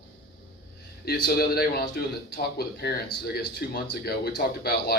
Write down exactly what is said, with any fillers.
Yeah, so the other day when I was doing the talk with the parents, I guess two months ago, we talked about like